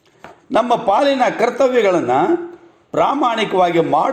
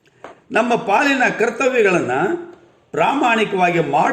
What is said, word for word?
ನಮ್ಮ ಪಾಲಿನ ಕರ್ತವ್ಯಗಳನ್ನು ಪ್ರಾಮಾಣಿಕವಾಗಿ ಮಾಡಿ